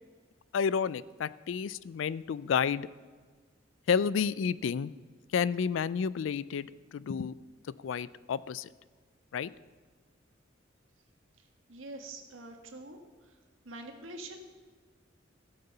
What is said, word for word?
Ironic that taste meant to guide healthy eating can be manipulated to do the quite opposite, right? Yes, uh, true. Manipulation